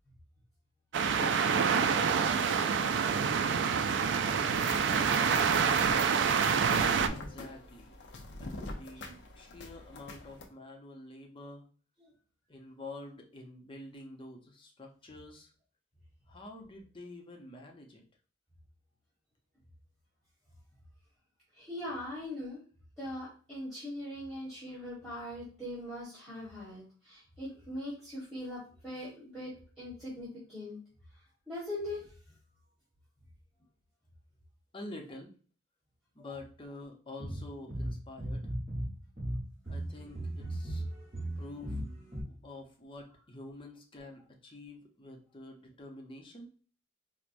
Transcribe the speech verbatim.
Exactly. The sheer amount of manual labor involved in building those structures, how did they even manage it? Yeah, I know. The engineering and sheer willpower they must have had. It makes you feel a bit, bit insignificant, doesn't it? A little, but uh, also inspired. I think it's proof of what humans can achieve with uh, determination.